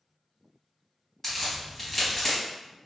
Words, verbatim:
(no speech)